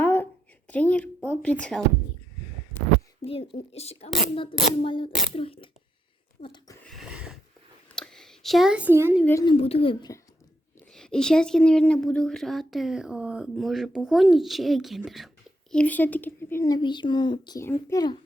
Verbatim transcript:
Я тренер по прицелу. Блин, еще камеру надо нормально настроить. Вот так. Сейчас я, наверное, буду выбирать. И сейчас я, наверное, буду грати, о, може, погоні чи кемпер. І все-таки, наверное, візьму кемпера.